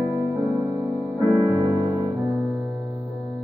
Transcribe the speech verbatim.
(no speech)